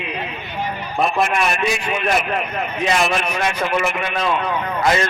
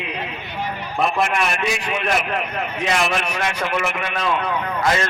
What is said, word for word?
બાપાના આદેશ મુજબ જે આ વર્ષના સમૂહ લગ્નનો આયોજન